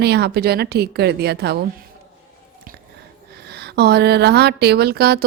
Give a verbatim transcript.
यहाँ पे जो है ना ठीक कर दिया था वो। और रहा टेबल का, तो